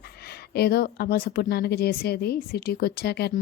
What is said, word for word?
ఏదో అమాస పున్నానికి చేసేది సిటీకి వచ్చాక